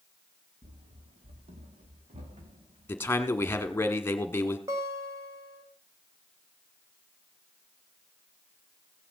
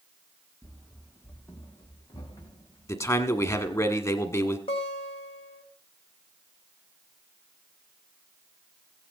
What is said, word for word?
The time that we have it ready, they will be with